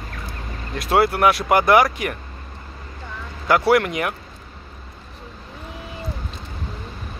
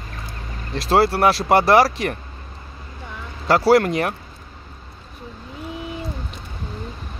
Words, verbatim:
И что это, наши подарки? Да. Какой мне?